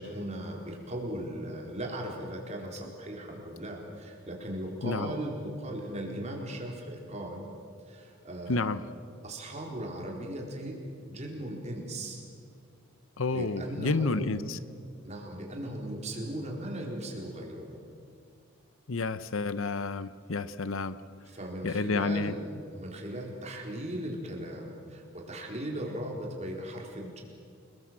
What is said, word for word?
هنا بقول لا أعرف إذا كان صحيحًا أم لا، لكن نعم، يُقال يُقال أن الإمام الشافعي قال: نعم. آآ "أصحاب العربية جِنُّ الإنس." أوه! جِنُّ لأنهم الإنس. نعم، لأنهم يبصرون ما لا يبصر غيرهم. يا سلام، يا سلام! فمن ي يعني خلال من خلال تحليل الكلام وتحليل الرابط بين حرف الج